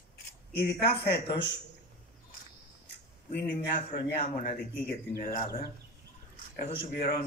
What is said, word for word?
Ειδικά φέτος, που είναι μια χρονιά μοναδική για την Ελλάδα, καθώς συμπληρώνει